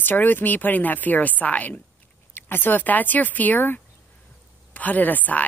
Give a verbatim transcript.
started with me putting that fear aside. So if that's your fear, put it aside.